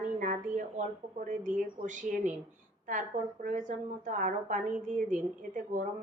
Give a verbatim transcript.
পানি না দিয়ে অল্প করে দিয়ে কষিয়ে নিন। তারপর প্রয়োজন মতো আরও পানি দিয়ে দিন। এতে গরম